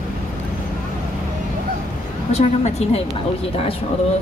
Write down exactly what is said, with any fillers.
我想今日天氣唔係好熱，但係我都